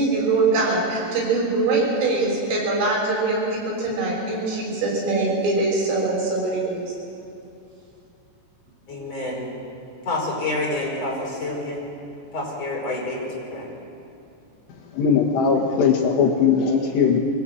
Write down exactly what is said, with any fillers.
you, Lord God, to do great things in the lives of your people tonight. In Jesus' name, it is so and so it is. Amen. Apostle Gary, then Apostle Sylvia. Apostle Gary, are you able to pray? I'm in a loud place. I hope you won't hear me.